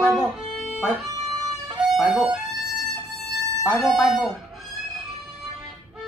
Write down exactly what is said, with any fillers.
Bible, Bible, Bible, Bible, Bible.